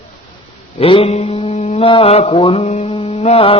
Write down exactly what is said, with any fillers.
إنا كنا